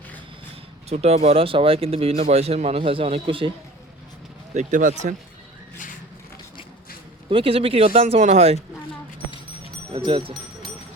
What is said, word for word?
ছোট বড় সবাই কিন্তু বিভিন্ন বয়সের মানুষ আছে, অনেক খুশি দেখতে পাচ্ছেন। তুমি কিছু বিক্রি করতে আনছো মনে হয়? আচ্ছা আচ্ছা